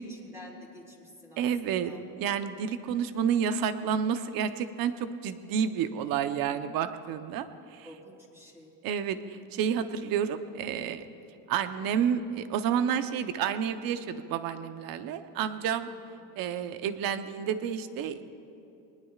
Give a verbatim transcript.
içinden de geçmişsin Evet, aslında. yani dili konuşmanın yasaklanması gerçekten çok ciddi bir olay yani baktığında. Korkunç bir şey. Evet, şeyi hatırlıyorum, eee, annem, eee, o zamanlar şeydik, aynı evde yaşıyorduk babaannemlerle. Amcam, eee, evlendiğinde de işte